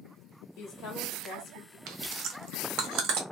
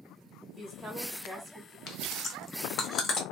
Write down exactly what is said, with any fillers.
He's coming. Yes.